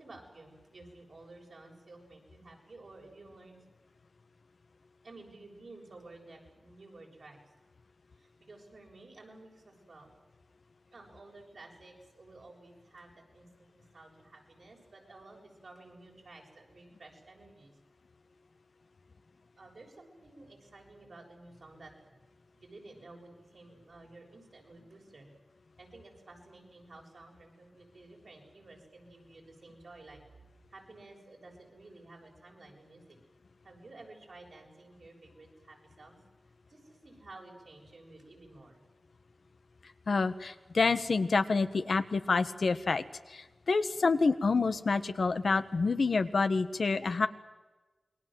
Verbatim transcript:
What about you? Do you think older songs still make you happy, or do you learn? I mean, do you lean toward the newer tracks? Because for me, I'm a mix as well. Um, older classics will always have that instant nostalgia happiness, but I love discovering new tracks that bring fresh energies. Uh, there's something exciting about the new song that you didn't know when it came uh, your instant mood booster. I think it's fascinating how songs from completely different eras can give you the same joy. Like happiness doesn't really have a timeline in music. Have you ever tried dancing to your favorite happy songs just to see how it changes your mood even more? Oh, dancing definitely amplifies the effect. There's something almost magical about moving your body to a